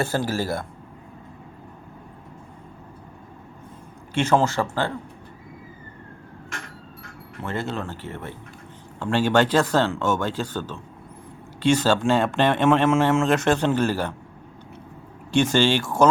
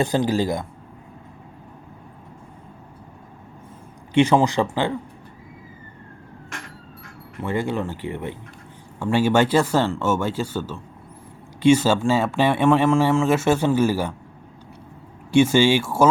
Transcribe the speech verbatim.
দেখছেন কি লেগা? কি সমস্যা আপনার? মরে গেল নাকি রে ভাই? আপনি কি বাইচে আছেন? ও বাইচে আছে তো। কিসে আপনি আপনি এমন এমন এমন করে শুয়েছেন কি লেগা? কিসে এই